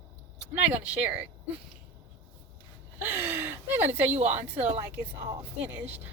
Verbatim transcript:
I'm not going to share it. I'm not going to tell you all until like it's all finished.